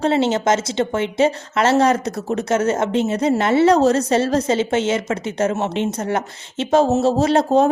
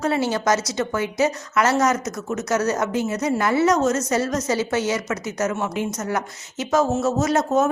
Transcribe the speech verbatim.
பூக்களை நீங்கள் பறிச்சுட்டு போயிட்டு அலங்காரத்துக்கு கொடுக்கறது அப்படிங்கிறது நல்ல ஒரு செல்வ செழிப்பை ஏற்படுத்தி தரும் அப்படின்னு சொல்லலாம். இப்போ உங்கள் ஊரில் கோவில்